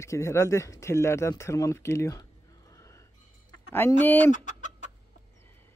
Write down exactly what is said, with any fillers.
Kedi herhalde tellerden tırmanıp geliyor. Annem.